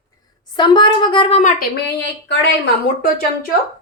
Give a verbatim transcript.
સંભારો વઘારવા માટે મેં અહીંયા એક કડાઈમાં મોટો ચમચો